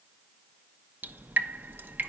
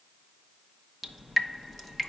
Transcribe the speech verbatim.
(no speech)